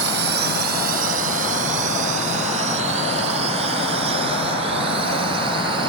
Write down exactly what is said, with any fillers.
(no speech)